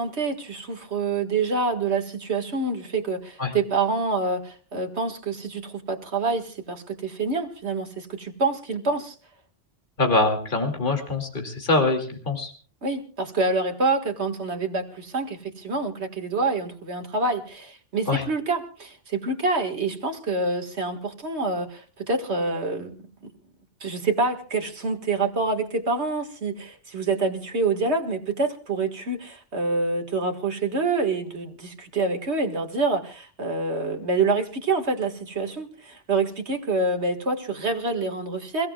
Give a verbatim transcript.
santé, tu souffres, heu, déjà de la situation, du fait que Ouais, tes parents, heu heu, pensent que si tu trouves pas de travail, c'est parce que tu es feignant, finalement. C'est ce que tu penses qu'ils pensent. ah bah, clairement pour moi je pense que c'est ça, ouais, qu'ils pensent. Oui, parce qu'à leur époque, quand on avait bac plus cinq, effectivement, on claquait des doigts et on trouvait un travail. Mais c'est plus Ouais, le cas. C'est plus le cas et et je pense que c'est important, heu, peut-être, heu, je sais pas quels sont tes rapports avec tes parents, si si vous êtes habitués au dialogue, mais peut-être pourrais-tu, heu, te rapprocher d'eux et de discuter avec eux et de leur dire, heu, bah, de leur expliquer, en fait, la situation. Leur expliquer que, beh, toi, tu rêverais de les rendre fiers